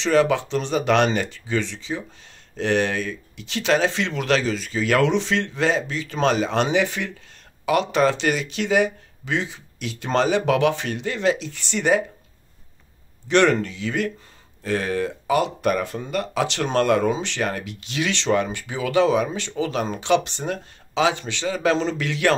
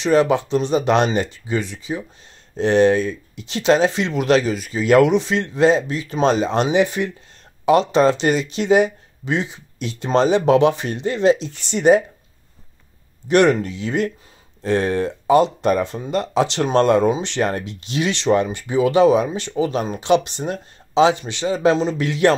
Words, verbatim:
Şuraya baktığınızda daha net gözüküyor. Ee, iki tane fil burada gözüküyor. Yavru fil ve büyük ihtimalle anne fil. Alt taraftaki de büyük ihtimalle baba fildi ve ikisi de göründüğü gibi e, alt tarafında açılmalar olmuş. Yani bir giriş varmış, bir oda varmış. Odanın kapısını açmışlar. Ben bunu bilgi